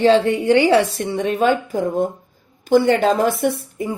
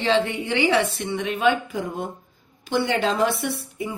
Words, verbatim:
இறையாசின் நிறைவாய்ப் பெறுவோம். புனித டமாசஸ்